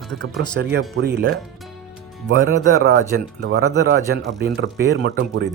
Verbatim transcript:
அதுக்கப்புறம் சரியாக புரியல. வரதராஜன், இந்த வரதராஜன் அப்படின்ற பேர் மட்டும் புரியுது.